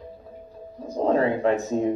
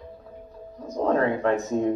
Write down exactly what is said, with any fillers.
I was wondering if I'd see you